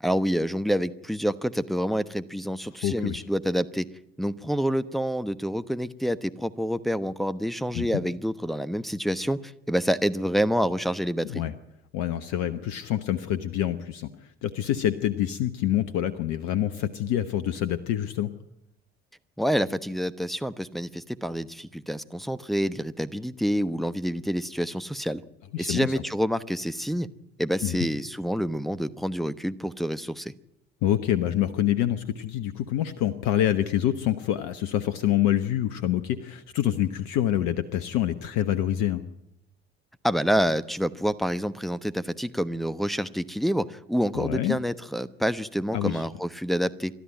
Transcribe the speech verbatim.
Alors oui, heu, jongler avec plusieurs codes, ça peut vraiment être épuisant, surtout si OK, jamais oui. tu dois t'adapter. Donc prendre le temps de te reconnecter à tes propres repères ou encore d'échanger Mmh. avec d'autres dans la même situation, eh ben, ça aide vraiment à recharger les batteries. Ouais. Ouais, non, c'est vrai. En plus, je sens que ça me ferait du bien en plus, hein. D'ailleurs, tu sais s'il y a peut-être des signes qui montrent, voilà, qu'on est vraiment fatigué à force de s'adapter justement? Ouais, la fatigue d'adaptation, elle peut se manifester par des difficultés à se concentrer, de l'irritabilité ou l'envie d'éviter les situations sociales. Ah oui, Et c'est si bon jamais ça. tu remarques ces signes, eh ben, Mmh. c'est souvent le moment de prendre du recul pour te ressourcer. OK, bah, je me reconnais bien dans ce que tu dis. Du coup, comment je peux en parler avec les autres sans que fois ce soit forcément mal vu ou que je sois moqué? Surtout dans une culture, voilà, où l'adaptation, elle est très valorisée, hein. Ah bah là, tu vas pouvoir par exemple présenter ta fatigue comme une recherche d'équilibre ou encore de Ouais. bien-être, euh, pas justement Ah comme un oui. refus d'adapter.